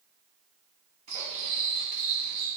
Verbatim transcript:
(no speech)